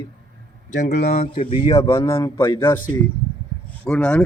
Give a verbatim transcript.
ਜੰਗਲਾਂ ਤੇ ਬੀਆਬਾਨਾਂ ਨੂੰ ਭਜਦਾ ਸੀ। ਗੁਰੂ ਨਾਨਕ